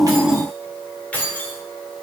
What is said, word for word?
(no speech)